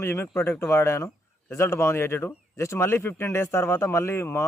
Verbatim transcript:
Gimmick protect వాడాను, result బాగుంది. Eighty two just మళ్ళీ ఫిఫ్టీన్ డేస్ తర్వాత మళ్ళీ మా